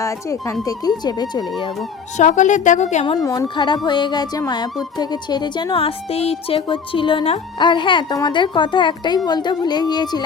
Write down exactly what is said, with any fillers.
আছে এখান থেকেই চেপে চলে যাব। সকলের দেখো কেমন মন খারাপ হয়ে গেছে, মায়াপুর থেকে ছেড়ে যেন আসতেই ইচ্ছে করছিল না। আর হ্যাঁ, তোমাদের কথা একটাই বলতে ভুলে গিয়েছিলাম,